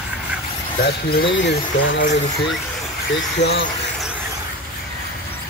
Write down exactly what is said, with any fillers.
That's your leader going over the creek. Big jump.